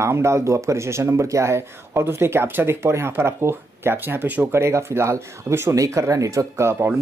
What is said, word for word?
नाम डाल दो, आपका रजिस्ट्रेशन नंबर क्या है, और दोस्तों कैप्चा देख पा रहे हैं यहाँ पर आपको कैप्चा यहाँ पे शो करेगा। फिलहाल अभी शो नहीं कर रहा है, नेटवर्क प्रॉब्लम